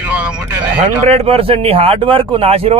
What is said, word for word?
hundred percent నీ hard work నా ఆశీర్వాదం